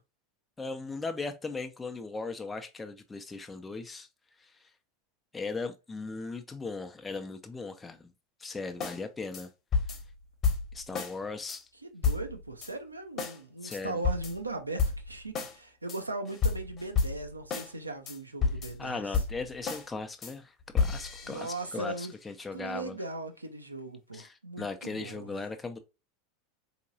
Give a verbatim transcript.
É um mundo aberto também, Clone Wars, eu acho que era de PlayStation dois. Era muito bom, era muito bom, cara. Sério, valia a pena. Star Wars, Que doido, pô. Sério mesmo? Um Star sério. Wars de mundo aberto, que chique. Eu gostava muito também de B dez, não sei se você já viu o jogo do Ah, não, B dez. esse esse é um clássico, né? Clássico, clássico, Nossa, era clássico que a gente muito jogava. legal aquele jogo, pô. Muito Naquele jogo bom. lá era cabo...